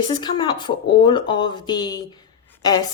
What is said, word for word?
This has come out for all of the Air